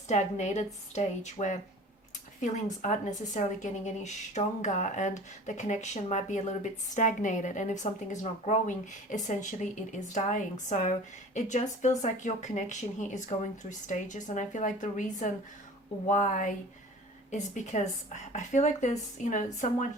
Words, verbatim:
stagnated stage where feelings aren't necessarily getting any stronger and the connection might be a little bit stagnated, and if something is not growing, essentially it is dying. So it just feels like your connection here is going through stages, and I feel like the reason why is because I feel like there's, you know, someone